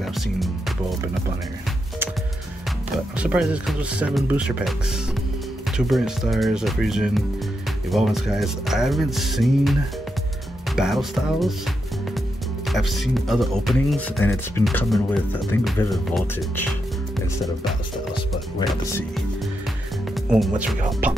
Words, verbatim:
I've seen people open up on here. But I'm surprised this comes with seven booster packs. Two Brilliant Stars, a Fusion, Evolving Skies. I haven't seen Battle Styles. I've seen other openings, and it's been coming with, I think, Vivid Voltage instead of Battle Styles, but we have to see. Oh, what's we got? Pop.